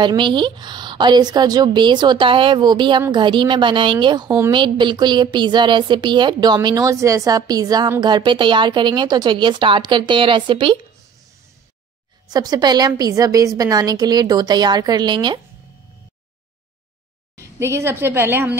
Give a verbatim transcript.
घर में ही, और इसका जो बेस होता है वो भी हम घर ही में बनाएंगे। होममेड बिल्कुल ये पिज़्ज़ा रेसिपी है, डोमिनोज जैसा पिज़्ज़ा हम घर पे तैयार करेंगे। तो चलिए स्टार्ट करते हैं रेसिपी। सबसे पहले हम पिज़्ज़ा बेस बनाने के लिए डो तैयार कर लेंगे। देखिए सबसे पहले हमने